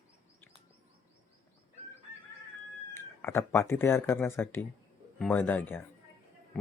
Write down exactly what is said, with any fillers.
आता पाती तयार करण्यासाठी मैदा घ्या.